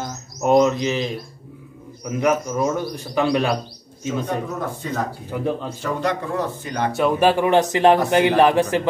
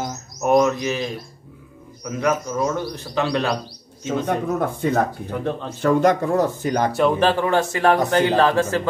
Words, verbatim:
और ये पंद्रह करोड़ सत्तानवे लाख चौदह करोड़ अस्सी लाख की चौदह चौदह करोड़ अस्सी लाख चौदह करोड़ अस्सी लाख रुपए की लागत से